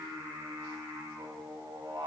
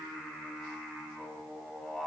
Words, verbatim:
(no speech)